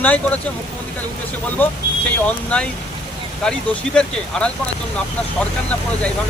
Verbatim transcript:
অন্যায় করেছে মুখ্যমন্ত্রীর কাছে উদ্দেশ্যে বলবো সেই অন্যায়কারী দোষীদেরকে আড়াল করার জন্য আপনার সরকার না পড়ে যায় এইভাবে